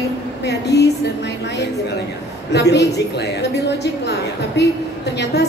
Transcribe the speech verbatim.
Peyadis dan lain-lain gitu. Lebih tapi logik lah ya. Lebih logik lah. Ya. Tapi ternyata